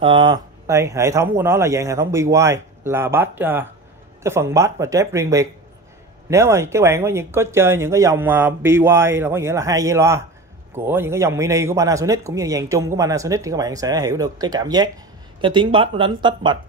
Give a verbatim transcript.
À, đây hệ thống của nó là dạng hệ thống bê i là bass, à, cái phần bass và trap riêng biệt. Nếu mà các bạn có những có chơi những cái dòng bê i là có nghĩa là hai dây loa của những cái dòng mini của Panasonic cũng như dàn chung của Panasonic thì các bạn sẽ hiểu được cái cảm giác cái tiếng bass nó đánh tách bạch